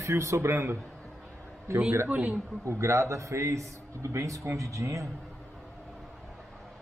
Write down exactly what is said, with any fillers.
Fio sobrando. Que limpo, o limpo. O, o grada fez tudo bem escondidinho.